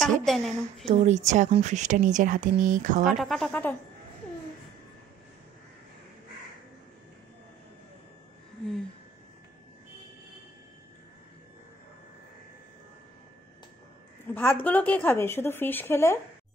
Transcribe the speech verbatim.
তোর ইচ্ছা এখন ফিশটা নিজের হাতে নিয়েই খাওয়ার। কাটা কাটা কাটা। হুম ভাতগুলো কে খাবে? শুধু ফিশ খেলে